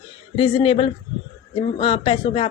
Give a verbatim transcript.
reasonable पैसों में आप